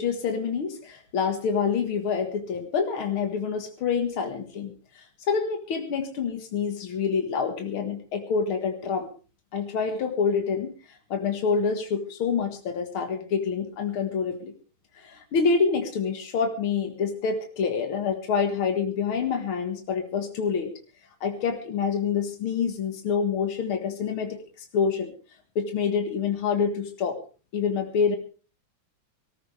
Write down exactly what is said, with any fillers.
ceremonies. Last Diwali, we were at the temple and everyone was praying silently. Suddenly, a kid next to me sneezed really loudly and it echoed like a drum. I tried to hold it in, but my shoulders shook so much that I started giggling uncontrollably. The lady next to me shot me this death glare, and I tried hiding behind my hands, but it was too late. I kept imagining the sneeze in slow motion like a cinematic explosion, which made it even harder to stop. Even my parents